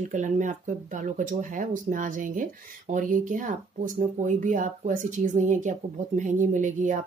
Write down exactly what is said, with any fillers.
Colour में आपके बालों का जो है उसमें आ जाएंगे। और ये क्या है, आपको उसमें कोई भी आपको ऐसी चीज़ नहीं है कि आपको बहुत महंगी मिलेगी, आप